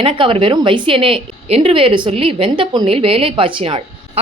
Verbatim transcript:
எனக்கு அவர் வெறும் வைசியனே என்று வேறு சொல்லி வெந்த புண்ணில் வேலை பாய்ச்சினாள்.